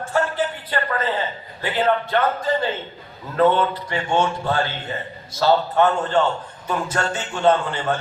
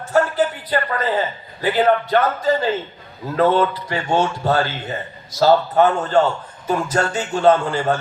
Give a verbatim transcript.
धन के पीछे पड़े हैं, लेकिन आप जानते नहीं नोट पे वोट भारी है। सावधान हो जाओ, तुम जल्दी गुलाम होने वाले